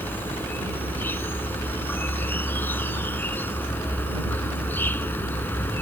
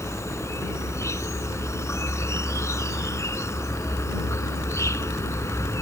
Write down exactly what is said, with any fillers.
(no speech)